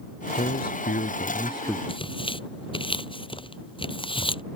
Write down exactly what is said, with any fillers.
Tales, beard, and Mister